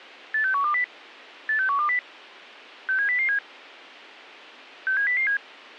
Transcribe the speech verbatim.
(no speech)